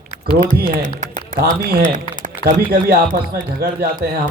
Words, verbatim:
क्रोधी हैं, कामी हैं, कभी कभी आपस में झगड़ जाते हैं।